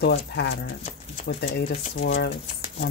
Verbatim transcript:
sword pattern with the Eight of Swords on